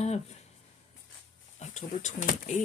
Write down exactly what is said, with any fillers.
October twenty-eighth.